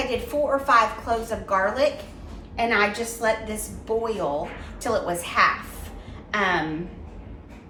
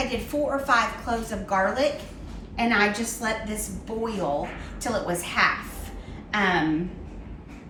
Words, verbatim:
I did four or five cloves of garlic, and I just let this boil till it was half. Um,